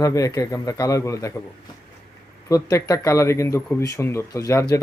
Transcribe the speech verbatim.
ভাবে এক এক আমরা কালারগুলো দেখাবো। প্রত্যেকটা কালারই কিন্তু খুবই সুন্দর। তো যার যেটা